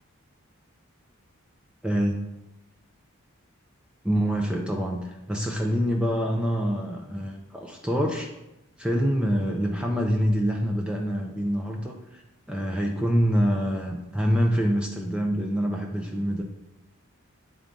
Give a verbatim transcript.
آه، موافق طبعا. بس خليني بقى أنا آه، أختار فيلم آه، لمحمد هنيدي اللي احنا بدأنا بيه النهاردة. آه، هيكون آه، همام في أمستردام، لأن أنا بحب الفيلم ده.